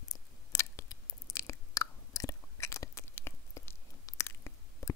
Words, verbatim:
(no speech)